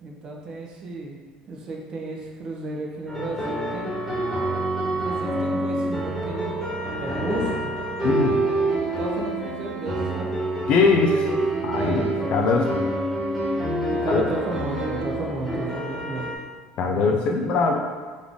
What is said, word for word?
Então tem esse, eu sei que tem esse cruzeiro aqui no Brasil, tem, inclusive tem um conhecido que ele é músico, hum. toca no cruzeiro desse. Que isso? Aí, caramba. O cara toca muito, toca muito. Cara, deve ser bravo.